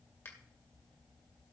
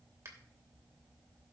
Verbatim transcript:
(no speech)